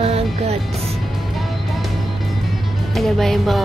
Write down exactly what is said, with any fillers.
Uh, guts. Ada Bible.